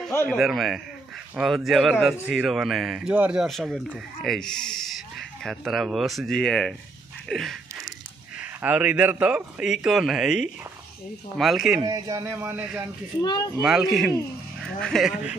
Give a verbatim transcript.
इधर में बहुत जबरदस्त हीरो बने हैं। जोर जोर सब इनको खतरा बॉस जी है। और इधर तो ये कौन है? ये मालकिन, जाने माने जान किसी मालकिन।